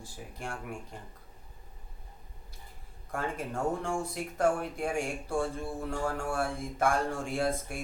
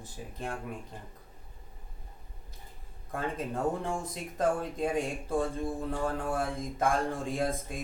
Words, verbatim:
છે ક્યાંક ને ક્યાંક. કારણ કે નવું નવું શીખતા હોય ત્યારે એક તો હજુ નવા નવા તાલનો રિયાઝ કરી